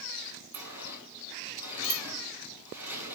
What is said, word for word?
(no speech)